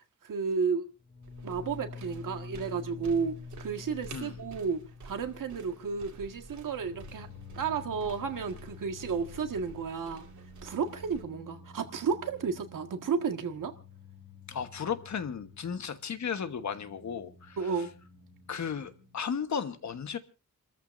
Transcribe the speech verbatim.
그 마법의 펜인가 이래가지고 글씨를 쓰고 다른 펜으로 그 글씨 쓴 거를 이렇게 하, 따라서 하면 그 글씨가 없어지는 거야. 브로펜인가 뭔가. 아 브로펜도 있었다. 너 브로펜 기억나? 아 브로펜 진짜 티비에서도 많이 보고 어. 그 한 번 언제